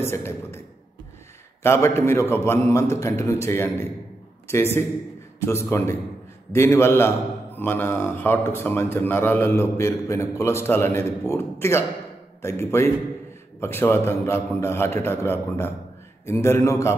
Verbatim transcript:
Set అయిపోతాయి. కాబట్టి మీరు ఒక వన్ మంత్ కంటిన్యూ చేయండి, చేసి చూసుకోండి. దీనివల్ల మన హార్ట్కు సంబంధించిన నరాలలో పేరుకుపోయిన కొలెస్ట్రాల్ అనేది పూర్తిగా తగ్గిపోయి పక్షవాతం రాకుండా, హార్ట్ అటాక్ రాకుండా ఎందరినో కాపాడు